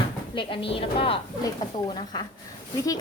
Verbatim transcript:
เหล็กอันนี้แล้วก็เหล็กประตูนะคะวิธี